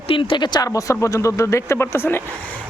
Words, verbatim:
তিন থেকে চার বছর পর্যন্ত দেখতে পারতেছেন